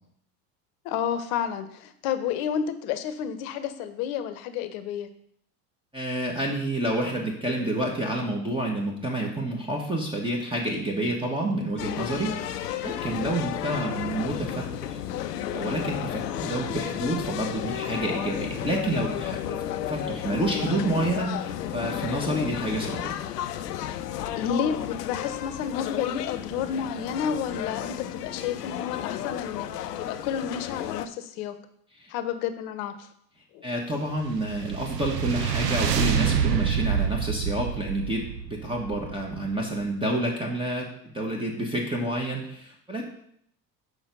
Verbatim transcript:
آه فعلًا. طيب وإيه وأنت بتبقى شايف إن دي حاجة سلبية والّا حاجة إيجابية؟ آآ أنهي لو إحنا بنتكلم دلوقتي على موضوع إن المجتمع يكون محافظ، فديّة حاجة إيجابية طبعًا من وجهة نظري، لكن لو المجتمع متفتِّح ولكن لو بحدود فبرضه دي حاجة إيجابية، لكن لو التفتُّح ما لوش حدود معيّنة، ففي نظري دي حاجة سلبية. ليه بتبقى حاسس مثلًا إن هو بيبقى ليه أضرار معيّنة والّا أنت بتبقى شايف إن هو الأحسن إن يبقى كُلّه ماشي على نفس السياق؟ حابة بجد إن أنا أعرف. آآ طبعًا الأفضل كل حاجة أو كل الناس يكونوا ماشيين على نفس السياق، لإن ديّة بتعبّر آآ عن مثلًا دولة كاملة، الدولة ديّة بفكر معيّن، ولكن